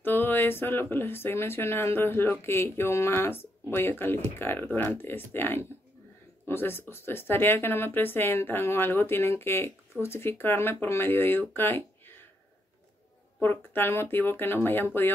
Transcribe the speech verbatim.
Todo eso, lo que les estoy mencionando, es lo que yo más voy a calificar durante este año. Entonces, ustedes tareas que no me presentan o algo tienen que justificarme por medio de Educay por tal motivo que no me hayan podido